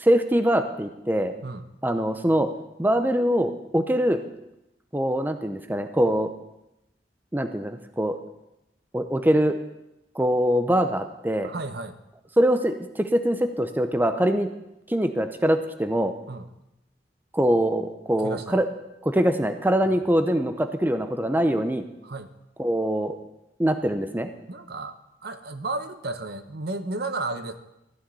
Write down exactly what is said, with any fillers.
セーフティーバーって言って、うん、あのそのバーベルを置けるこうなんていうんですかね、こうなんていうんですか、こう置けるこうバーがあって、はいはい、それを適切にセットしておけば仮に筋肉が力尽きても、うん、こうこうからこう怪我しない、体にこう全部乗っかってくるようなことがないように、はい、こうなってるんですね。なんかあれバーベルってあれですかね、寝、寝ながら上げる